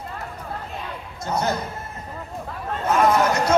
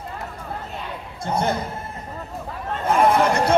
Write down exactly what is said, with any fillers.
잽셋. 아, 냅둬.